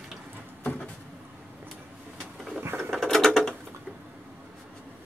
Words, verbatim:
(no speech)